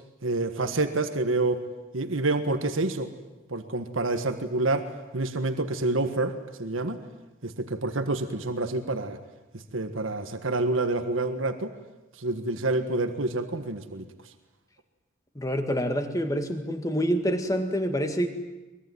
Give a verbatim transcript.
eh, facetas que veo y, y veo por qué se hizo, por, para desarticular un instrumento que es el loafer, que se llama, este, que por ejemplo se utilizó en Brasil para, este, para sacar a Lula de la jugada un rato, pues, utilizar el poder judicial con fines políticos. Roberto, la verdad es que me parece un punto muy interesante, me parece